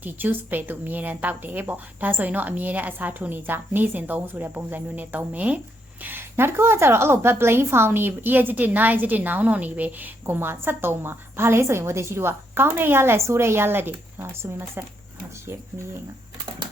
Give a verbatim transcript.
ဒီ juice ပဲသူအမြဲတမ်းတောက်တယ်ပေါ့ဒါဆိုရင်တော့အမြဲတမ်းအစားထိုးနေကြနေ့စဉ်သုံးဆိုတဲ့ပုံစံမျိုးနဲ့သုံးမယ်နောက်တစ်ခုကကြတော့အဲ့လို back plane found နေ e-adjective non-adjective noun တော့နေပဲကိုမှဆက်သုံးမှာဘာလဲဆိုရင်ဝတ်တိရှိတို့ကကောင်းတဲ့ရလက်ဆိုးတဲ့ရလက်တွေဆိုမိမဆက်ရှေ့မီးရင်က